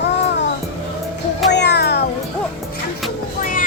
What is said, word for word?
어, 그거야. 어, 잠수 그거야.